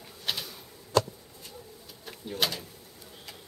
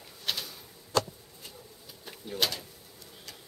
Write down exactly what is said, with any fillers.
Như vậy.